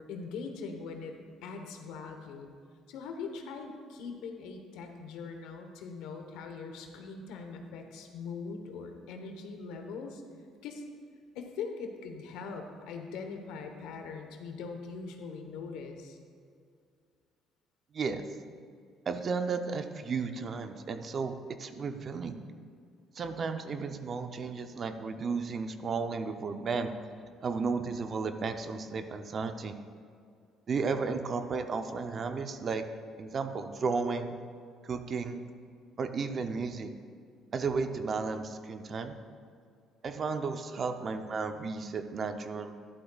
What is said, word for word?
engaging when it adds value. So, have you tried keeping a tech journal to note how your screen time affects mood or energy levels? Because I think it could help identify patterns we don't usually notice. Yes, I've done that a few times, and so it's revealing. Sometimes even small changes like reducing scrolling before bed have noticeable effects on sleep anxiety. Do you ever incorporate offline habits like, example, drawing, cooking, or even music as a way to balance screen time? I found those help my mind reset naturally.